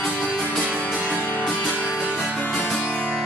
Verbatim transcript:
(no speech)